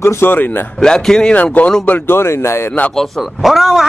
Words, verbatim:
قرصورينا لكن إن نقولون بلدوننا ناقصنا